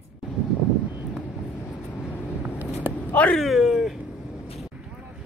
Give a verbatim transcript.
अरे